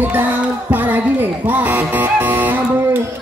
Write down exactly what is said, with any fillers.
Kita para gini, Pak. Kamu